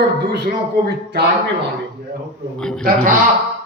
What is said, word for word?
और दूसरों को भी तारने वाले तथा